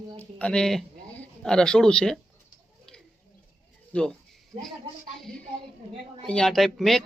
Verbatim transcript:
અને આ રસોડું છે જો અહીંયા આ ટાઈપ મેં